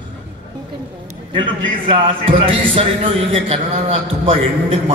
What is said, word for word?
ಪ್ರತಿ ಸರಿನೂ ಹೀಗೆ ಕನ್ನಡನ ತುಂಬಾ ಎಂಡಿಗೆ